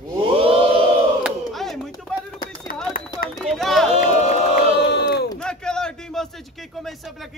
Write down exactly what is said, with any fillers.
Uou! Aí, muito barulho pra esse round, família! Uou! Naquela ordem, você de quem começou pra quem